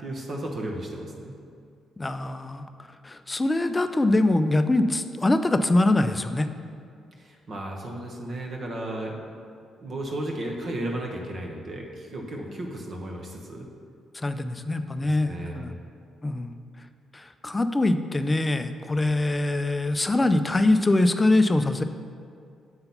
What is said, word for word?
っていうスタンスを取るようにしてますね。ああ、それだとでも逆につあなたがつまらないですよね。まあそうですね。だから、もう正直回を選ばなきゃいけないので、結構結構窮屈な思いはしつつされてるんですね、やっぱですね。ね。うん。かといってね、これ、さらに対立をエスカレーションさせ